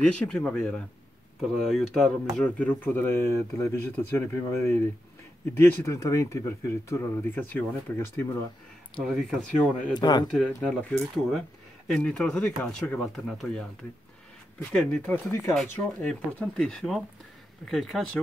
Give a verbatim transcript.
riesci in primavera per aiutare un maggiore sviluppo delle, delle vegetazioni primaverili, il dieci trenta venti per fioritura e radicazione, perché stimola la radicazione ed è ah. utile nella fioritura, e il nitrato di calcio che va alternato agli altri, perché il nitrato di calcio è importantissimo, perché il calcio è